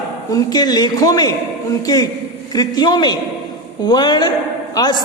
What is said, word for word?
उनके लेखों में, उनके कृतियों में वर्ण